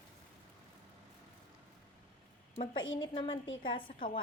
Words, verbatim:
Magpainit ng mantika sa kawali.